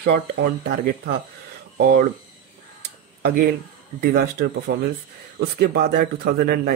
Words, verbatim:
Shot on target था और again disaster performance. उसके बाद आया टू थाउजेंड नाइन